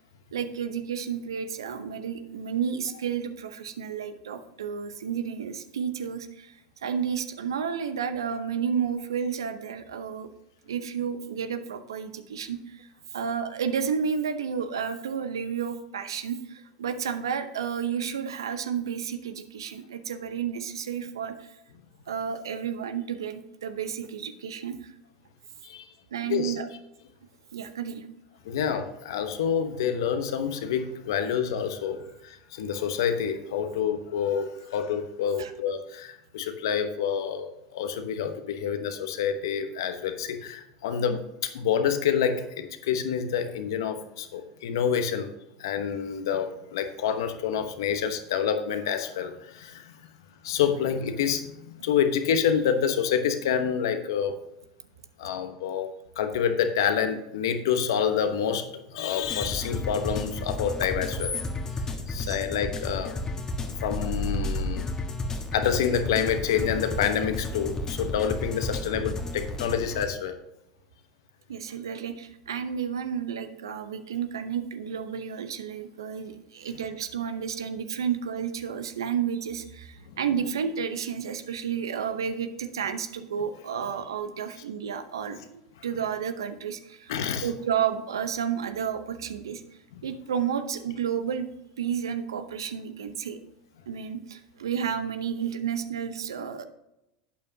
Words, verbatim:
Like education creates uh, very many skilled professional like doctors, engineers, teachers, scientists. Not only that, uh, many more fields are there. Uh, if you get a proper education, uh, it doesn't mean that you have to live your passion, but somewhere uh, you should have some basic education. It's a very necessary for uh, everyone to get the basic education. And uh, Yes. yeah, continue. Yeah, also they learn some civic values also in the society. How to uh, how to uh, uh, we should live. Uh, how should we have to behave in the society as well. See, on the border scale, like education is the engine of so innovation and the like cornerstone of nation's development as well. So like it is through education that the societies can like uh, uh, uh, cultivate the talent need to solve the most uh, processing problems of our time as well. So like uh, from addressing the climate change and the pandemics too. So developing the sustainable technologies as well. Yes, exactly. And even like uh, we can connect globally also. Like uh, it helps to understand different cultures, languages, and different traditions. Especially uh, we get the chance to go uh, out of India or to the other countries for job or some other opportunities. It promotes global peace and cooperation. We can say. I mean, we have many international uh,